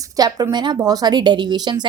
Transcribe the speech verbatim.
chapter में ना बहुत सारी डेरिवेशंस